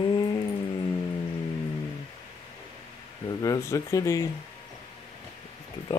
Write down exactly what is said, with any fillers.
Ooh. Here goes the kitty. The dog.